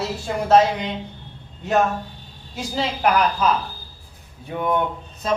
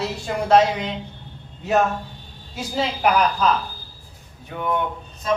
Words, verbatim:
समुदाय में यह किसने कहा था? जो